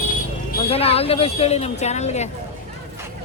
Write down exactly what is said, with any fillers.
ಒಂದ್ಸಲ all the best ಹೇಳಿ ನಮ್ಮ ಚಾನಲ್ಗೆ.